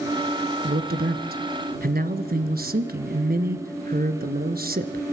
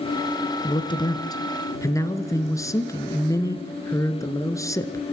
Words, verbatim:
looked about, and now the thing was sinking, and Minnie heard the low sip